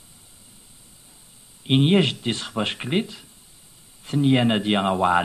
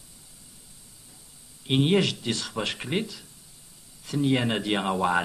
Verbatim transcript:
إن يجد يسخباش كليت ثنيا ناديا أوعال